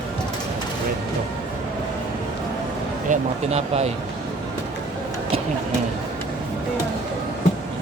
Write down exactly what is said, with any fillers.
Ito. Ayan, mga tinapay.